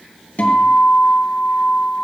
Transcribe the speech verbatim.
(no speech)